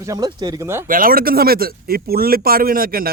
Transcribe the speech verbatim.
നമ്മൾ ചേരിക്കുന്നത് വിളവെടുക്കുന്ന സമയത്ത് ഈ പുള്ളിപ്പാട് വീണൊക്കെ ഉണ്ട്.